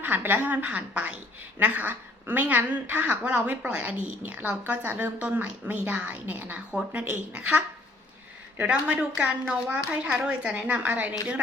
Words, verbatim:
ผ่านไปแล้วให้มันผ่านไปนะคะไม่งั้นถ้าหากว่าเราไม่ปล่อยอดีตเนี่ยเราก็จะเริ่มต้นใหม่ไม่ได้ในอนาคตนั่นเองนะคะเดี๋ยวเรามาดูกันเนาะว่าไพ่ทาโร่จะแนะนำอะไรในเรื่อง